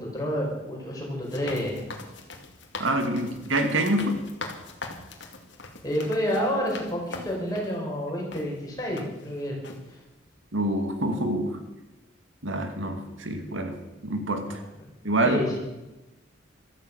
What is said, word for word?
Controller ho saputo tre. Ah, che, che anni E poi ora si può chiudere nell'anno duemilaventisei. Uh, uh, uh. Dai, no, sì, bueno, non importa. Igual. Sí, sí.